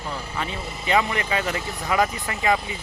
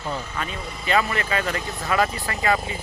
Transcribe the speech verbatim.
आणि त्यामुळे काय झालं की झाडाची संख्या आपली